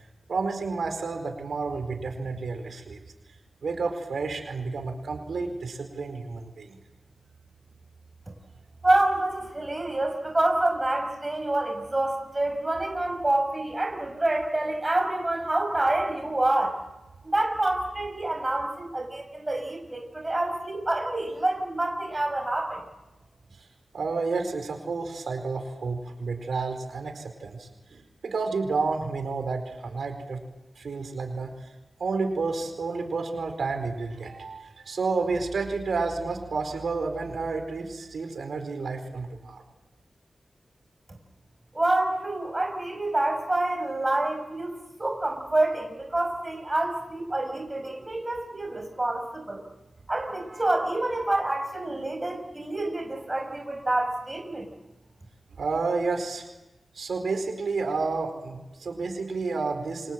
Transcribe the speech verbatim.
promising myself that tomorrow will be definitely a less sleeps. Wake up fresh and become a complete disciplined human being. Well, which is hilarious because the next day you are exhausted, running on coffee, and regret telling everyone how tired you are. Then confidently announcing again in the evening, today I'll sleep early, like nothing ever happened. Uh, yes, it's a full cycle of hope, betrayals, and acceptance. Because deep down, we know that a night feels like the only pers- only personal time we will get. So we stretch it as much possible when uh, it steals energy life from tomorrow. Well, true, and maybe that's why life feels so comforting because saying I'll sleep early today makes us feel responsible and mature, even if our action later clearly disagree with that statement. Uh, yes. So basically, uh, so basically, uh, this